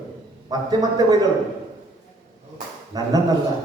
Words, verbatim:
ಮತ್ತೆ ಮತ್ತೆ ಬೈದಳು, ನನ್ನನ್ನಲ್ಲ